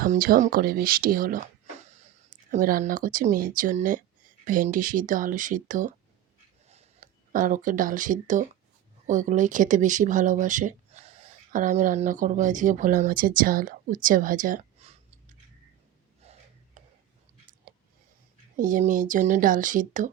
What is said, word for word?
ঝমঝম করে বৃষ্টি হলো। আমি রান্না করছি মেয়ের জন্যে ভেন্ডি সিদ্ধ, আলু সিদ্ধ আর ওকে ডাল সিদ্ধ, ওইগুলোই খেতে বেশি ভালোবাসে। আর আমি রান্না করবো আজকে ভোলা মাছের ঝাল, উচ্ছে ভাজা। এই যে মেয়ের জন্য ডাল সিদ্ধ,